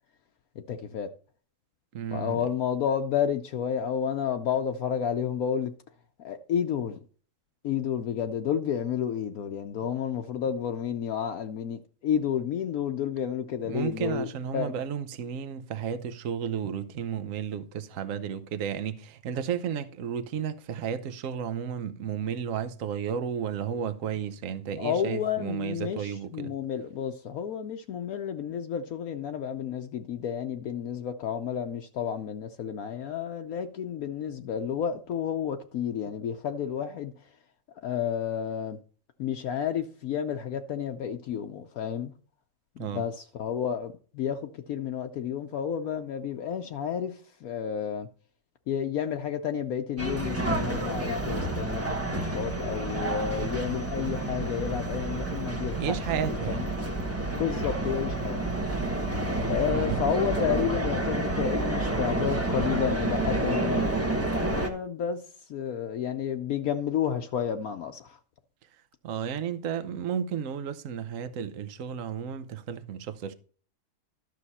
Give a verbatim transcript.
التكييفات. فهو امم. الموضوع بارد شوية، او انا بقعد اتفرج عليهم بقول ايه دول، ايه دول بجد، دول بيعملوا ايه دول يعني؟ دول هم المفروض اكبر مني وعقل مني، ايه دول، مين دول، دول بيعملوا كده ليه ممكن دول؟ عشان هما بقالهم سنين في حياة الشغل وروتين ممل وتصحى بدري وكده يعني. انت شايف انك روتينك في حياة الشغل عموما ممل وعايز تغيره، ولا هو كويس يعني؟ انت ايه شايف هو مميزات وعيوبه مش كده؟ ممل، بص هو مش ممل بالنسبة لشغلي ان انا بقابل ناس جديدة يعني، بالنسبة كعملاء مش طبعا من الناس اللي معايا، لكن بالنسبة لوقته هو كتير يعني، بيخلي الواحد آه مش عارف يعمل حاجات تانية في بقية يومه، فاهم؟ اه. بس فهو بياخد كتير من وقت اليوم، فهو بقى ما بيبقاش عارف آه ي- يعمل حاجة تانية بقية اليوم، يسمع حاجة أو يشوف استعلانات على المنصات أو آه، يعمل أي حاجة، يلعب أي يكن، ما يعيش بيلحقش يعني، حياته فاهم؟ يعني. بالظبط يعيش حياته. آه، فهو تقريبا يعتبر تعيش تعبات قليلة إلى حد ما، آه، بس آه، يعني بيجملوها شوية بمعنى أصح. اه يعني انت ممكن نقول بس ان حياة ال- الشغل عموما بتختلف من شخص